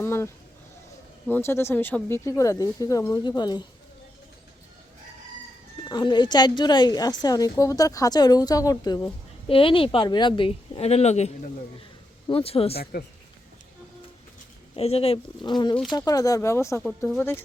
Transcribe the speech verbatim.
আমার মন চাইতেছে আমি সব বিক্রি করে দিই, বিক্রি করে মুরগি পালি। এই চার জোড়াই আছে অনেক কবুতর খাঁচা ওটা উঁচা করতে হইব, এ নেই পারবে রাব্বি এটার লগে বুঝছস। এই জায়গায় উঁচা করে দেওয়ার ব্যবস্থা করতে হবে। দেখছি